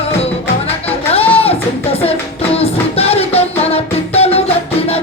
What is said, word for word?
సింత సెట్టు